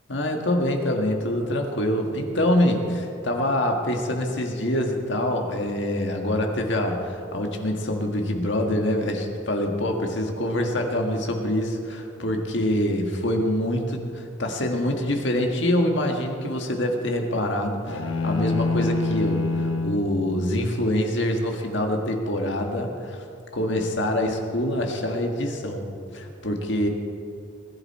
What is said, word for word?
Ah, eu tô bem também, tudo tranquilo. Então, me tava pensando esses dias e tal, é, agora teve a, a última edição do Big Brother, né, velho? Falei, pô, preciso conversar com alguém sobre isso, porque foi muito, tá sendo muito diferente e eu imagino que você deve ter reparado a mesma coisa que eu. Os influencers no final da temporada começaram a esculachar a edição, porque